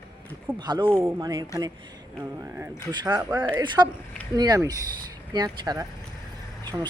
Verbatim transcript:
খুব ভালো, মানে ওখানে ধোসা সব নিরামিষ, পেঁয়াজ ছাড়া সমস্ত